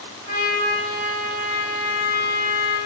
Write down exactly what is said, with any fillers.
(no speech)